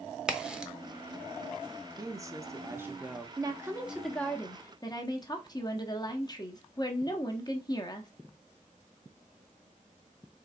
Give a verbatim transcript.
He insisted I should go. Now come into the garden, that I may talk to you under the lime trees, where no one can hear us.